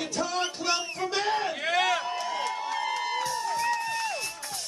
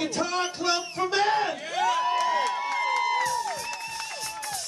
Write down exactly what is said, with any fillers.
Guitar Club for Men! Yeah!